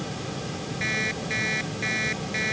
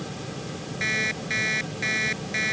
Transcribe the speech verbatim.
(no speech)